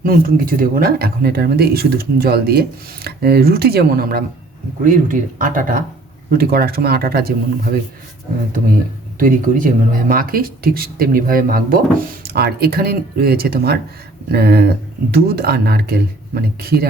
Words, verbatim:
নুন টুন কিছু দেবো না এখন, এটার মধ্যে শুধু জল দিয়ে রুটি যেমন আমরা করি, রুটির আটাটা রুটি করার সময় আটাটা যেমনভাবে তুমি তৈরি করি, যেমনভাবে মাখি ঠিক তেমনিভাবে মাখবো। আর এখানে রয়েছে তোমার দুধ আর নারকেল, মানে ক্ষীর